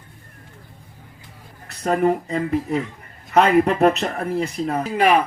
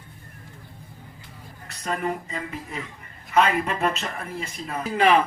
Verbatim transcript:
sa nung M B A. Hari ba boksa aniya sina na